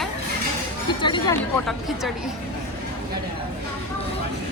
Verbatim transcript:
खिचडी झाली पोटात, खिचडी.